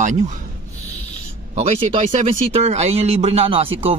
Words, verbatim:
Ano? Okay, so ito ay seven seater. Ayun yung libre na ano, seat cover.